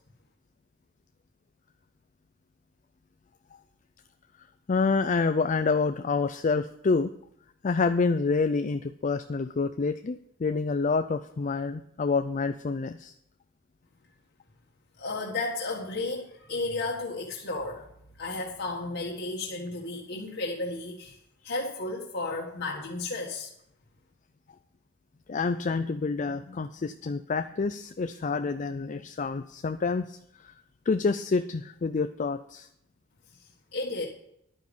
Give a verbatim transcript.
Uh, and ab- and about ourselves too. I have been really into personal growth lately, reading a lot of mind about mindfulness. Uh, that's a great area to explore. I have found meditation to be incredibly helpful for managing stress. I'm trying to build a consistent practice. It's harder than it sounds sometimes to just sit with your thoughts. It is.